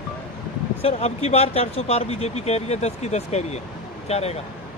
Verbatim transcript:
Sir अब की बार चार सौ पार बीजेपी कह रही है, दस की दस कह रही है, क्या रहेगा?